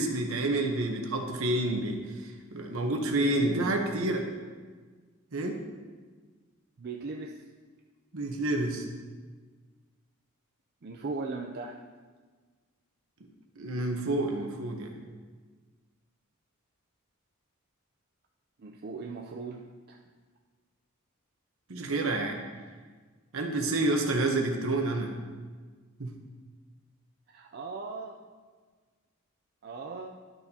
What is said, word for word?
بيتعمل بي- بيتحط فين بي- موجود فين، في حاجات كتيرة. ايه؟ بيتلبس بيتلبس. من فوق ولا من تحت؟ من فوق المفروض يعني. من فوق المفروض. مفيش غيرها يعني. البس ايه يا اسطى، جهاز الكتروني انا. اه اه